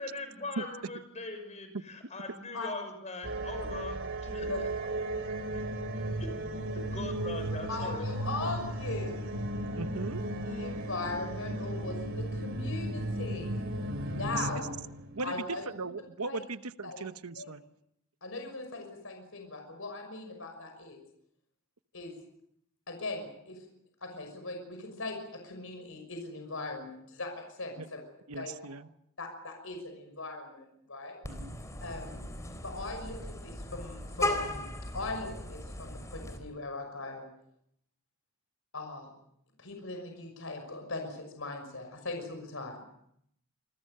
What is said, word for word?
Environment, David. I knew I was like, hold on. Go on, Tanya, I sorry. will argue Mm-hmm. the environment or was it the community? It's, Now, it's, would it I be know different though? the What would be place different that between the two? they Sorry. I know you're going to say it's the same thing, right? But what I mean about that is, is again, if okay, so we we can say a community is an environment. Does that make sense? So we can say Yes. Yeah. that that is an environment, right? Um, but I look at this from from I look at this from the point of view where I go, ah, oh, people in the U K have got a benefits mindset. I say this all the time.